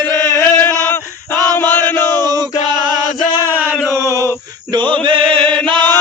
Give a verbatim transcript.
না আমার নৌকা যেন ডোবে না।